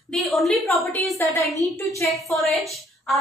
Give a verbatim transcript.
The only properties that I need to check for H